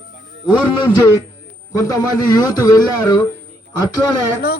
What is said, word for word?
ఊరు నుంచి కొంతమంది యూత్ వెళ్ళారు. అట్లనే